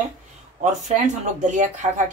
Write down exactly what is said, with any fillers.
और फ्रेंड्स हम लोग दलिया खा खा